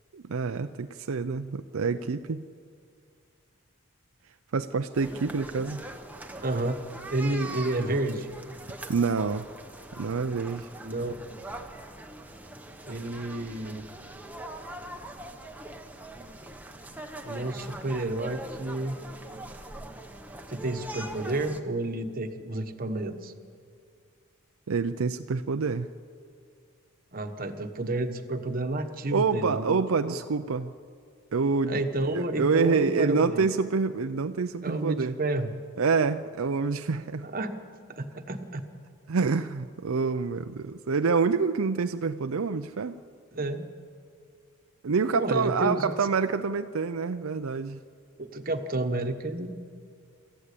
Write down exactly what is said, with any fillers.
É, tem que ser, né? Da equipe. Faz parte da equipe, no caso. Aham. Ele, ele é verde? Não, não é verde. Não. Ele... Ele é um super-herói que... que tem superpoder ou ele tem os equipamentos? Ele tem superpoder. Ah, tá. Então o poder de superpoder é nativo Opa, dele. opa, desculpa. Eu, É, então, eu, eu então errei. é Ele o, não tem super, ele não tem é o Homem de superpoder. Ferro. É, é o Homem de Ferro. Oh, meu Deus. Ele é o único que não tem superpoder, o Homem de Ferro? É. Nem o Ué, Capitão. já tem Ah, o os Capitão outros. América também tem, né? Verdade. O Capitão América, ele